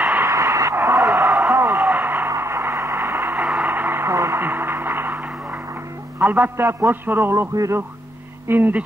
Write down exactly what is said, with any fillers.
Albatta qo'sh so'roqli quyruq indi